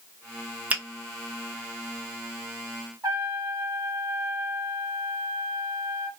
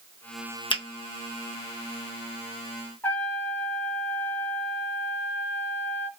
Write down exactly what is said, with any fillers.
(no speech)